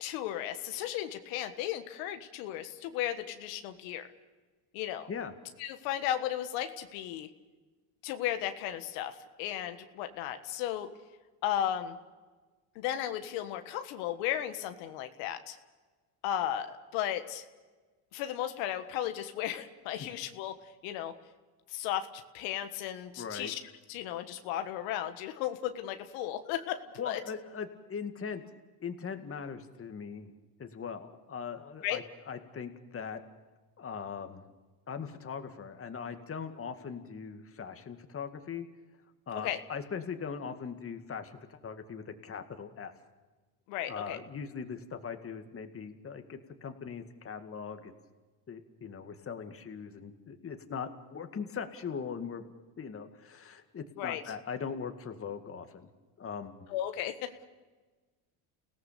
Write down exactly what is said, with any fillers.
tourists, especially in Japan, they encourage tourists to wear the traditional gear, you know, Yeah. to find out what it was like to be to wear that kind of stuff and whatnot. So um, then I would feel more comfortable wearing something like that. Uh, but for the most part, I would probably just wear my usual, you know, soft pants and Right. t-shirts, you know, and just wander around, you know, looking like a fool. Well, But uh, uh, intent intent matters to me as well. Uh, I right? I think that um, I'm a photographer, and I don't often do fashion photography. Uh, Okay. I especially don't often do fashion photography with a capital F. Right. Uh, Okay. Usually, the stuff I do is maybe like it's a company, it's a catalog, it's the- you know we're selling shoes, and it's not more conceptual, and we're you know it's not Right. that. I don't work for Vogue often. Um, Oh, okay.